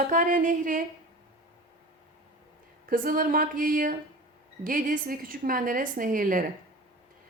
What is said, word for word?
Sakarya Nehri, Kızılırmak Yayı, Gediz ve Küçük Menderes nehirleri.